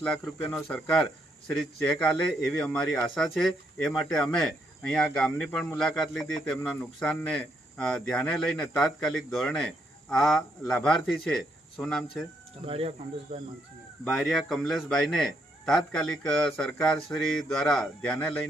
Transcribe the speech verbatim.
લાખ રૂપિયાનો સરકાર શ્રી ચેક આલે એવી અમારી આશા છે। એ માટે અમે અહીંયા ગામની પણ મુલાકાત લીધી, તેમના નુકસાનને ધ્યાને લઈને તાત્કાલિક ધોરણે આ લાભાર્થી છે, શું નામ છે, બારિયા કમલેશભાઈ બારિયા કમલેશભાઈને તાત્કાલિક સરકાર શ્રી દ્વારા ધ્યાને લઈને